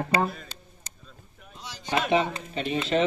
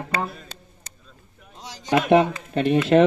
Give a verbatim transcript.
Batam. Batam continue serve.